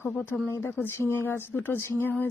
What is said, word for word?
প্রথমেই দেখো ঝিঙে গাছ দুটো ঝিঙে হয়েছে।